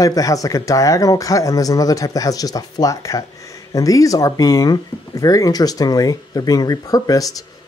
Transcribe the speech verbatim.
type that has like a diagonal cut, and there's another type that has just a flat cut. And these are being, very interestingly, they're being repurposed